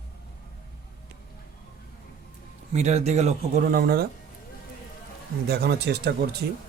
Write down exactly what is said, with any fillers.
মিটারের দিকে লক্ষ্য করুন, আপনারা দেখানোর চেষ্টা করছি।